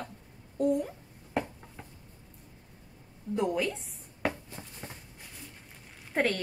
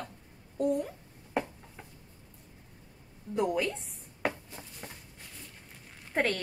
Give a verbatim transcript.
Um, dois, três.